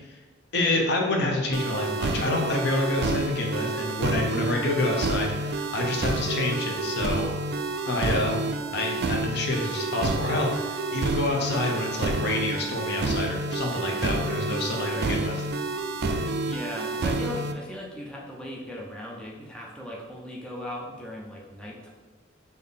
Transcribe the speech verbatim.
It I wouldn't have to change my life much. I don't I rarely go outside to begin with, and when I whenever I do go outside, I just have to change it. So I uh I kind of shit as much as possible. Or hell, even go outside when it's like rainy or stormy outside or something like that, when there's no sunlight to begin with. Yeah, 'cause I feel like I feel like you'd have the way you get around it. You'd have to like only go out during like night